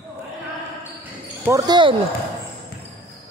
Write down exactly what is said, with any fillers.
fourteen.